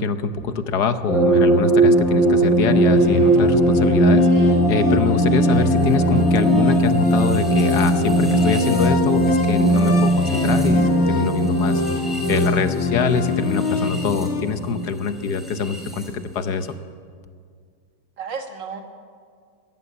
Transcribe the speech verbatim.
Quiero que un poco tu trabajo, en algunas tareas que tienes que hacer diarias y en otras responsabilidades, eh, pero me gustaría saber si tienes como que alguna que has notado de que, ah, siempre que estoy haciendo esto es que no me puedo concentrar y termino viendo más eh, las redes sociales y termino aplazando todo. ¿Tienes como que alguna actividad que sea muy frecuente que te pase eso? ¿Sabes? No.